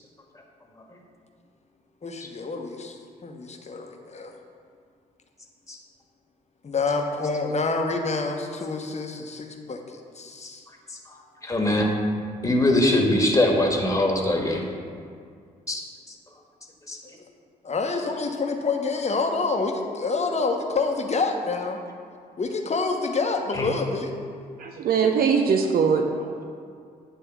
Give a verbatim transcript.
وش الجوابيس؟ Release Kyrie, man. Nine point nine rebounds, two assists, and six buckets. Yo, man, he really should be stat watching the All-Star game. All right, it's only a twenty-point game. Hold on, we can, hold on, we can close the gap now. We can close the gap a little bit. Man, Paige just scored.